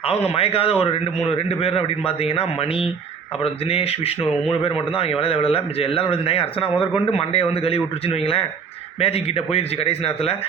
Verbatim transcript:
அவங்க மயக்காத ஒரு ரெண்டு மூணு ரெண்டு பேர் அப்படின்னு பார்த்தீங்கன்னா மணி, அப்புறம் தினேஷ், விஷ்ணு மூணு பேர் மட்டும்தான் அவங்க விளையாட விளையாடல. மிச்சம் எல்லாரும் விளையாடினாங்க. அர்ச்சனா முதற்கொண்டு மண்டையை வந்து கழுவி விட்டுருச்சுன்னு வைங்களேன். மேஜிக் கிட்ட போயிடுச்சு கடைசி நேரத்தில்.